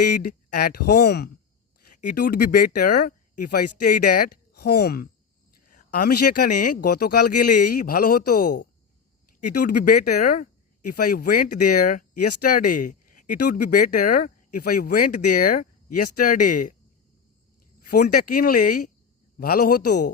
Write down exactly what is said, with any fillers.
stayed at home. It would be better if I stayed at home. আমি সেখানে গতকাল গেলেই ভালো হতো. It would be better if I went there yesterday. It would be better if I went there yesterday. ফোনটা কিনলেই ভালো হতো.